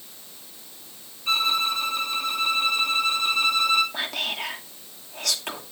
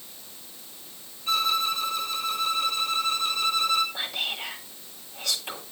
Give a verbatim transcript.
Manera es tu